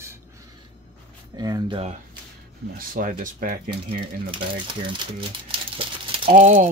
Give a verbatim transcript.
And uh, I'm going to slide this back in here in the bag here and put it in. All